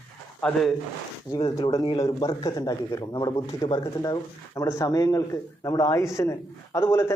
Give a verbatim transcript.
അത് ജീവിതത്തിലുടനീളം ഒരു ബർക്കത്ത് ഉണ്ടാക്കി തീർക്കും. നമ്മുടെ ബുദ്ധിക്ക് ബർക്കത്തുണ്ടാകും, നമ്മുടെ സമയങ്ങൾക്ക്, നമ്മുടെ ആയുസ്സിന്, അതുപോലെ തന്നെ